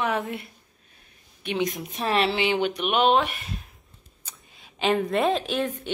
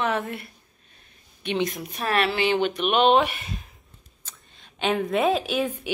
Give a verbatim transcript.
Give me some time in with the Lord. And that is it.